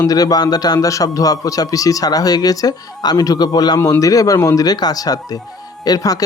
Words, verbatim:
মন্দিরের বারান্দা টান্দা সব ধোয়া পোছা পিছিয়ে ছাড়া হয়ে গেছে। আমি ঢুকে পড়লাম মন্দিরে, এবার মন্দিরের কাজ সারতে। এর ফাঁকে